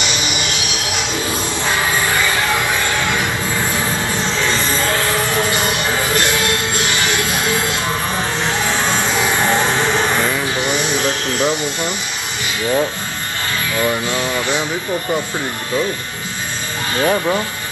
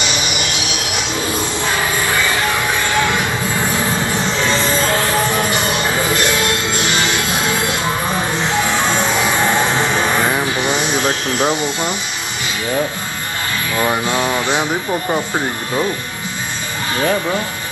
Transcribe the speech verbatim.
Doubles, huh? Yep. Alright, no, damn, they broke out pretty dope. Yeah, bro.